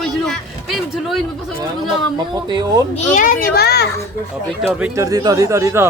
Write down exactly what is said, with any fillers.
Pin, tuloyin mo pa sa ulo mo. Maputi on. Iyan, di ba? Oh, picture, picture dito, dito, dito.